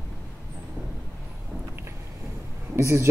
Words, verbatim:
This is